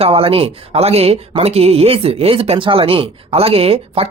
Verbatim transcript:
కావాలని, అలాగే మనకి ఏజ్ ఏజ్ పెంచాలని, అలాగే